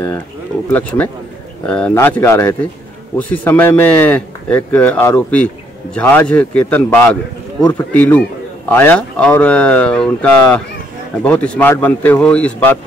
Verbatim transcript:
उपलक्ष्य में नाच गा रहे थे। उसी समय में एक आरोपी झाज केतन बाग उर्फ टीलू आया और उनका बहुत स्मार्ट बनते हो इस बात